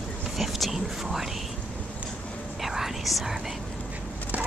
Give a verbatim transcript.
fifteen forty. Irani serving.